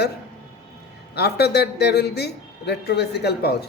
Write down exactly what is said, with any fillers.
After that there will be retrovesical pouch.